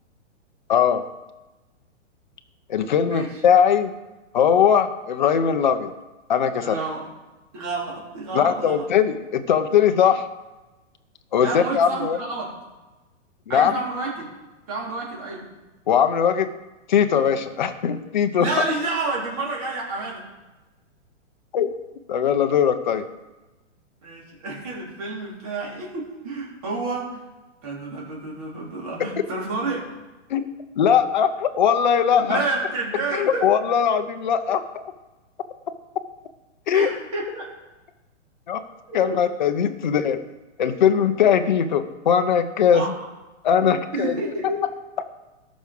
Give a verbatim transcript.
اه الفيلم بتاعي هو ابراهيم الابيض. انا كسبت. غلط لا انت غلط. قلت لي انت قلت لي صح. قلت لا لي قلت صح عمرو ولا واكد. غلط؟ ايوه في نعم عمرو واكد، في عمرو واكد ايوه. وعمرو واكد. تيتو يا باشا تيتو. لا ماليش دعوه، دي المره الجايه يا حماده. طب يلا دورك طيب. ماشي الفيلم بتاعي هو سرسوري. لا والله لا لا كده. والله العظيم لا. كلمة تهديد سودان. الفيلم بتاعي تيتو وانا كاس. انا كاس.